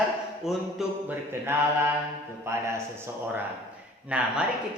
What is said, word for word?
untuk berkenalan kepada seseorang. Nah, mari kita